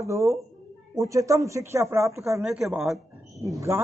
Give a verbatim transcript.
उच्चतम शिक्षा प्राप्त करने के बाद